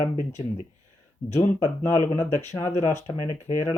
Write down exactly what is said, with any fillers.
ప్రారంభించింది. జూన్ పద్నాలుగున దక్షిణాది రాష్ట్రమైన కేరళ